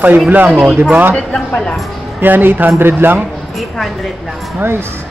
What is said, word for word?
five lang, oh, di ba? eight hundred lang pala. Yan, eight hundred lang? eight hundred lang. Nice.